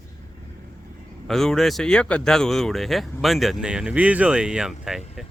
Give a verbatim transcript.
હરુડે છે એક જ ધારું હરુડે છે, બંધ જ નહીં, અને વીજ હોય એમ થાય છે.